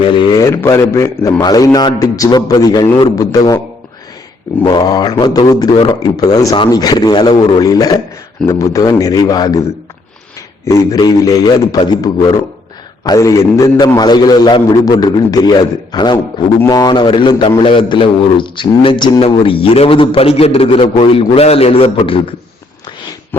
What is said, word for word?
மேலேற்பார்ப்பு இந்த மலைநாட்டு சிவப்பதிகள்னு ஒரு புத்தகம் ஆழமா தொகுத்துட்டு வரோம். இப்பதான் சாமி கருணையால ஒரு வழியில அந்த புத்தகம் நிறைவாகுது. இது விரைவிலேயே அது பதிப்புக்கு வரும். அதுல எந்தெந்த மலைகள் எல்லாம் விடுபட்டிருக்குன்னு தெரியாது. ஆனா குடும்பமான வரையிலும் தமிழகத்துல ஒரு சின்ன சின்ன ஒரு இருபது படிக்கட்டு இருக்கிற கோயில் கூட அதுல எழுதப்பட்டிருக்கு.